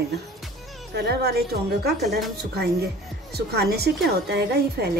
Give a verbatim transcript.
Colour वाले चोंगे का कलर हम सुखाएंगे। सुखाने से क्या होता है, ये फैले